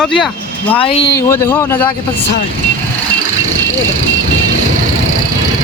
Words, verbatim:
दिया भाई, वो देखो नजारा कितना अच्छा है।